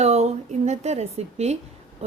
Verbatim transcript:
hello, ഇന്നത്തെ recipe